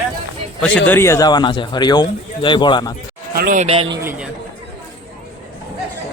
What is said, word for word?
પછી દરિયા જવાના છે. હરિઓમ, જય ભોળાનાથ. હાલો બેલ નીકળી ગયા.